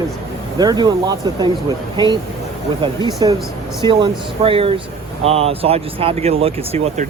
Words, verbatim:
They're doing lots of things with paint, with adhesives, sealants, sprayers. Uh, so I just had to get a look and see what they're